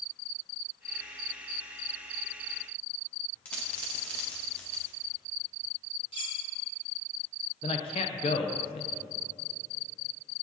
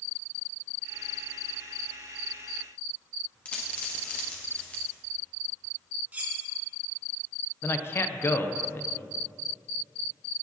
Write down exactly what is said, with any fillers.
Then I can't go, said he.